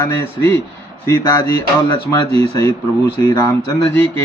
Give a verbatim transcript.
श्री सीता जी और लक्ष्मण जी सहित प्रभु श्री रामचंद्र जी के